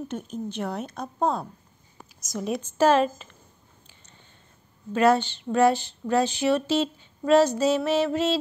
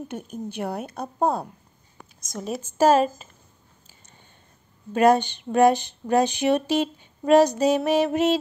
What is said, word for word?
to enjoy a poem. So let's start. Brush, brush, brush your teeth, brush them every day.